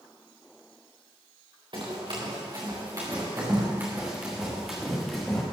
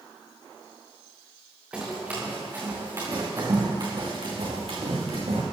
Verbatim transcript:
(no speech)